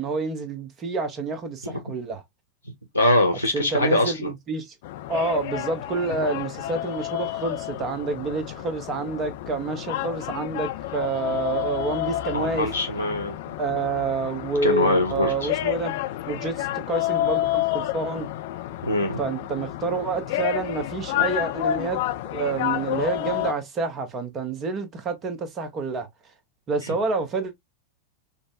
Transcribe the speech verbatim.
ان هو ينزل فيه عشان ياخد الساحه كلها. اه مفيش اصل انت كانش في حاجه نازل اصلا. مفيش. اه بالظبط، كل المسلسلات المشهوره خلصت، عندك بليتش خلص، عندك ماشي خلص، عندك آه وان بيس كان واقف. مش ما آه و كان واقف آه برضه. واسمه ايه ده، وجيتس كايسنج برضه كان خلصان. مم. فانت مختار وقت فعلا مفيش اي انميات آه، من اللي هي الجامده على الساحه، فانت نزلت خدت انت الساحه كلها. بس هو لو فضل